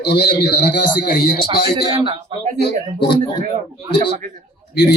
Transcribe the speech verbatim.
ఒకవేళ మీ దరఖాస్తు ఇక్కడ ఎక్స్పైర్